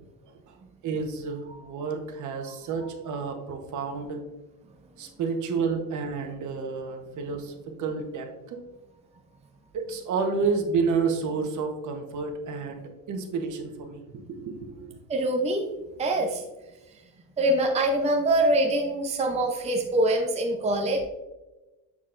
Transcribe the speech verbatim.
His work has such a profound spiritual and uh, philosophical depth. It's always been a source of comfort and inspiration for me. Rumi? Yes. Rem- I remember reading some of his poems in college.